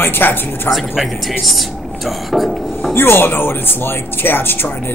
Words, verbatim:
My cats when you're trying to play the taste dog. You all know what it's like. Cats trying to